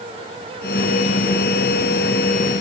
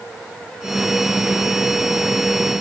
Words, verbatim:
(no speech)